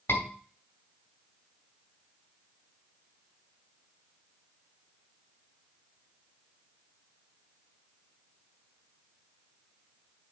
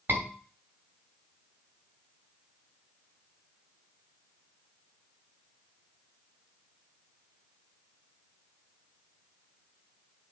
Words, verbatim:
(no speech)